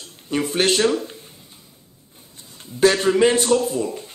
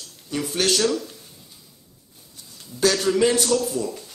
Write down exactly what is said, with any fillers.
inflation, but remains hopeful